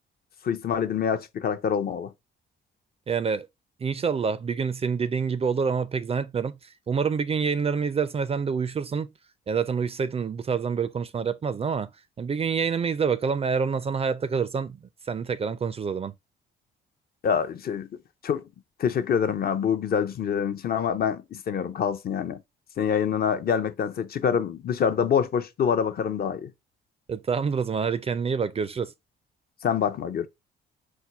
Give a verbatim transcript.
suistimal edilmeye açık bir karakter olmamalı. Yani inşallah bir gün senin dediğin gibi olur ama pek zannetmiyorum. Umarım bir gün yayınlarımı izlersin ve sen de uyuşursun. Ya zaten uyuşsaydın bu tarzdan böyle konuşmalar yapmazdın ama yani bir gün yayınımı izle bakalım. Eğer ondan sonra hayatta kalırsan seninle tekrardan konuşuruz o zaman. Ya şey, çok teşekkür ederim ya bu güzel düşüncelerin için ama ben istemiyorum kalsın yani. Senin yayınına gelmektense çıkarım dışarıda boş boş duvara bakarım daha iyi. E, tamamdır o zaman. Hadi kendine iyi bak. Görüşürüz. Sen bakma gör.